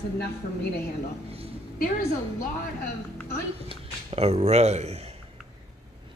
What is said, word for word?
enough for me to handle. There is a lot of un- all right.